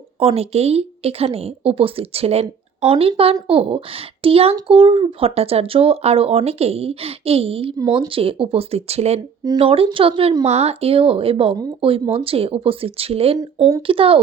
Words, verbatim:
অনেকেই এখানে উপস্থিত ছিলেন। অনির্বাণ ও টিয়াঙ্কুর ভট্টাচার্য আরও অনেকেই এই মঞ্চে উপস্থিত ছিলেন। নরেন চন্দ্রের মা এও এবং ওই মঞ্চে উপস্থিত ছিলেন অঙ্কিতা